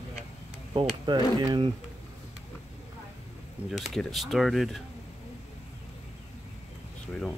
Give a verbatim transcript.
bolt back in and just get it started so we don't